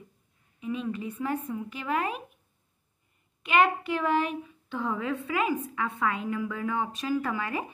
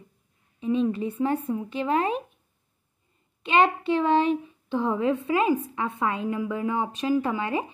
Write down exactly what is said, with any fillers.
એને ઇંગ્લિશમાં શું કહેવાય? કેપ કહેવાય. તો હવે ફ્રેન્ડ્સ આ ફાઇવ નંબરનો ઓપ્શન તમારે